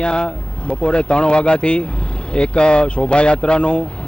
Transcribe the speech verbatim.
બપોરે ત્રણ વાગ્યાથી એક શોભાયાત્રાનું